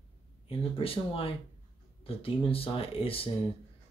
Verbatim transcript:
And the reason why the demon side isn't